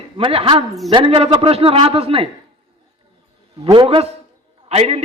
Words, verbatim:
म्हणजे हा धनगराचा प्रश्न राहतच नाही. Bogus identity